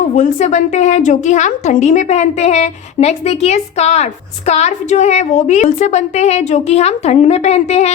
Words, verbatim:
वुल से बनते हैं जो कि हम ठंडी में पहनते हैं। नेक्स्ट देखिए स्कार्फ, स्कार्फ जो है वो भी वुल से बनते हैं जो कि हम ठंड में पहनते हैं।